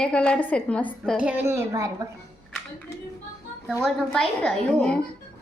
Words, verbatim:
हे कलर्स आहेत मस्त ठेवले भार बघ तर वरून पाहिलं